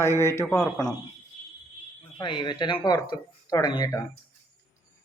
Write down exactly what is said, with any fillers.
Fly wait കുറക്കണം. Fly wait എല്ലാം കുറത്ത് തുടങ്ങി കേട്ടോ.